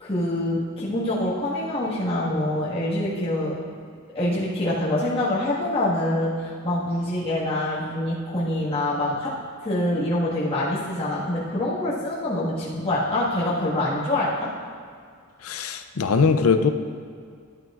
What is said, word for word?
그 기본적으로 커밍아웃이나 뭐 엘지비티어 엘지비티 같은 거 생각을 해 보면은 막 무지개나 유니콘이나 막 하트 이런 거 되게 많이 쓰잖아. 근데 그런 걸 쓰는 건 너무 진부할까? 걔가 별로 안 좋아할까? 나는 그래도